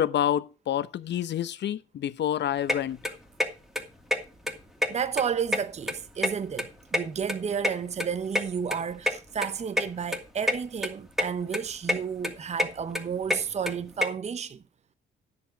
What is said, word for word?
About Portuguese history before I went. That's always the case, isn't it? You get there and suddenly you are fascinated by everything and wish you had a more solid foundation.